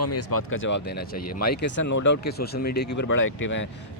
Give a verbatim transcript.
हमें इस बात का जवाब देना चाहिए। माइक हसन नो डाउट के सोशल मीडिया के ऊपर बड़ा एक्टिव हैं,